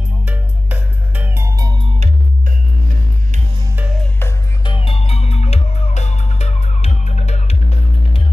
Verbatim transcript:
(no speech)